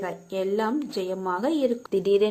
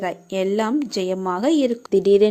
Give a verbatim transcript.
எல்லாம் ஜெயமாக இருக்கும். திடீரென்று